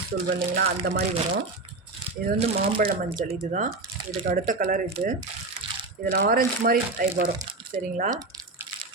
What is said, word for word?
சொல்வீங்களா அந்த மாதிரி வரும். இது வந்து மாம்பழ மஞ்சள், இதுதான் இதுக்கு அடுத்த கலர். இது இதில் ஆரஞ்சு மாதிரி வரும் சரிங்களா.